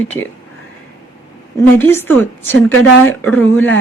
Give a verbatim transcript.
ในที่สุดฉันก็ได้รู้แล้ว